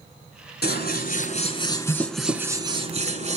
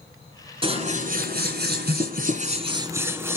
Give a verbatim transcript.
(no speech)